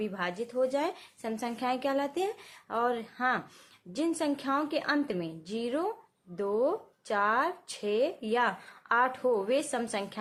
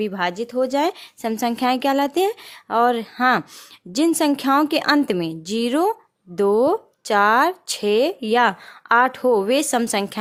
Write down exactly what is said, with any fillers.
विभाजित हो जाए सम संख्याएं कहलाते हैं। और हाँ, जिन संख्याओं के अंत में जीरो, दो, चार, छः या आठ हो वे सम संख्या